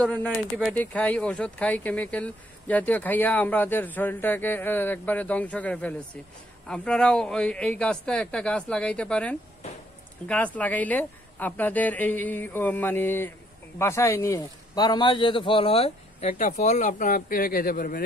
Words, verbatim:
ধরনের অ্যান্টিবায়োটিক খাই, ওষুধ খাই, কেমিক্যাল জাতীয় খাইয়া আমাদের শরীরটাকে একবারে ধ্বংস করে ফেলেছি। আপনারাও ওই এই গাছটা একটা গাছ লাগাইতে পারেন। গাছ লাগাইলে আপনাদের এই মানে বাসায় নিয়ে বারো মাস যেহেতু ফল হয়, একটা ফল আপনারা পেরে খেতে পারবেন।